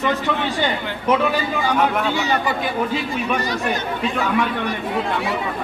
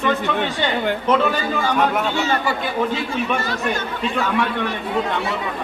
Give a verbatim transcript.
তথ্য দিছে বড়োলেণ্ডৰ আমাৰ তিনি লাখতকৈ অধিক উইভাৰ্ছ আছে, সেইটো আমাৰ কাৰণে বহুত ডাঙৰ কথা।